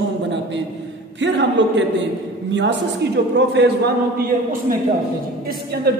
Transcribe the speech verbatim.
बनाते हैं। फिर हम लोग कहते हैं मियासिस की जो प्रोफेज वन होती है उसमें क्या होता है जी, इसके अंदर